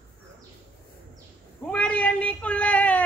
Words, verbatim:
కుమారి ఎన్ని కుల్లే